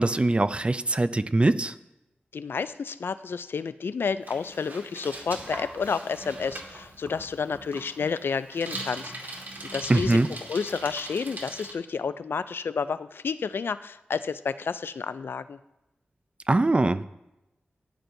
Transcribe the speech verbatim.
das irgendwie auch rechtzeitig mit? Die meisten smarten Systeme, die melden Ausfälle wirklich sofort per App oder auch S M S, sodass du dann natürlich schnell reagieren kannst. Und das Risiko Mhm. größerer Schäden, das ist durch die automatische Überwachung viel geringer als jetzt bei klassischen Anlagen. Ah.